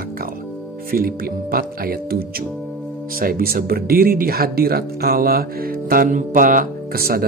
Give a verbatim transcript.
akal. Filipi empat ayat tujuh. Saya bisa berdiri di hadirat Allah tanpa kesadaran